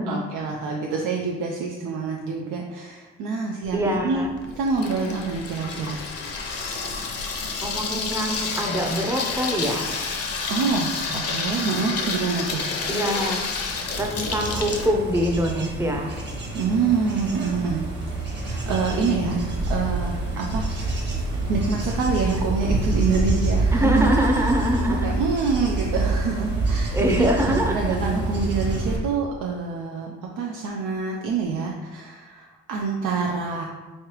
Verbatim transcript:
Okelah kalau gitu, saya juga sih semangat juga. Nah, siang ini Iya. kita ngobrolin apa nih kira-kira? Ngomongin yang agak berat kali ya? Oh, oke, heeh, gimana tuh? Ya, tentang hukum di Indonesia. Mmm, mhm mhm. Eee, ini ya, eee, apa, nikmat sekali ya hukumnya itu di Indonesia. Sampai, mmm, gitu. Iya. Jadi penegakan hukum di Indonesia tuh, eee, apa, sangat ini ya, antara